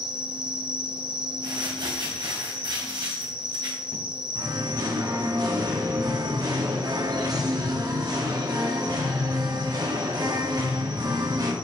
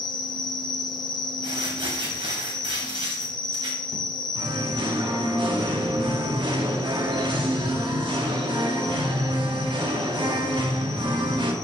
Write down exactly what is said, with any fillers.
(no speech)